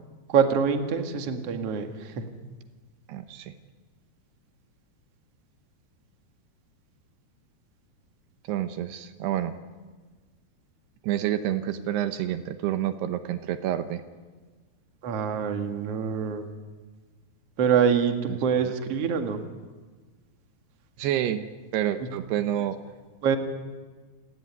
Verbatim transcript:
cuatro veinte, sesenta y nueve. Ah, sí. Entonces, ah bueno, me dice que tengo que esperar el siguiente turno por lo que entré tarde. Ay, no. Pero ahí tú puedes escribir o no. Sí, pero pues no. Pues